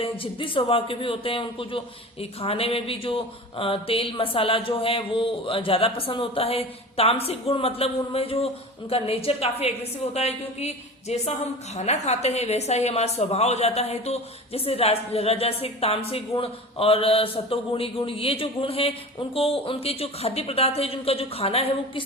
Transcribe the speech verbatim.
जिद्दी स्वभाव के भी होते हैं, उनको जो खाने में भी जो तेल मसाला जो है वो ज्यादा पसंद होता है। तामसिक गुण मतलब उनमें जो उनका नेचर काफी एग्रेसिव होता है, क्योंकि जैसा हम खाना खाते हैं वैसा ही हमारा स्वभाव हो जाता है। तो जैसे राजसिक, तामसिक गुण और सत्वगुणी गुण, ये जो गुण है उनको उनके जो खाद्य पदार्थ है, जिनका जो खाना है वो किस